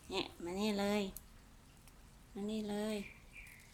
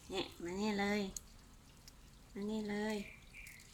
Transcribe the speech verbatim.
เนี่ยมานี่เลยมานี่เลย